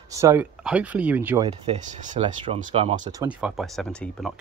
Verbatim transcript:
So hopefully you enjoyed this Celestron SkyMaster twenty-five by seventy binocular